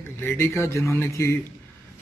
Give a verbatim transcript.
lady का जिन्होंने की